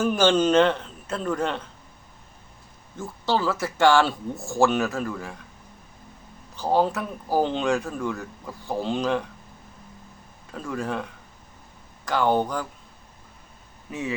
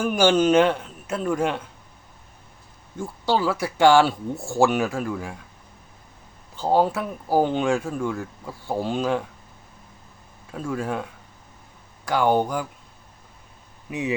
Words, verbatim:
เงินนะท่านดูนะยุคต้นรัชกาลหูคนนะท่านดูนะทองทั้งองค์เลยท่านดูดิผสมนะท่านดูนะฮะเก่าครับนี่